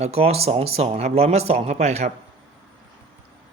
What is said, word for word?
แล้วก็สองสองครับร้อยมาสองเข้าไปครับ